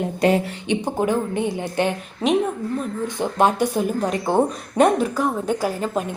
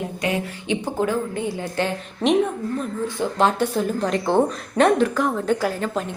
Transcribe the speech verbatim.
அத்தை இப்போ கூட ஒன்றும் இல்லை அத்தை, நீங்கள் உண்மைன்னு ஒரு சொ வார்த்தை சொல்லும் வரைக்கும் நான் துர்கா வந்து கல்யாணம் பண்ணி